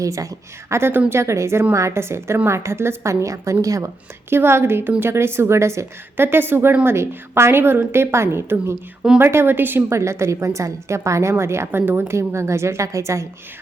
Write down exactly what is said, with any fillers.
घ्यायचं आहे. आता तुमच्याकडे जर माठ असेल तर माठातलंच पाणी आपण घ्यावं, किंवा अगदी तुमच्याकडे सुगड असेल तर त्या सुगडमध्ये पाणी भरून ते पाणी तुम्ही उंबरठ्यावरती शिंपडलं तरी पण चालेल. त्या पाण्यामध्ये आपण दोन थेंब गंगाजल टाकायचं आहे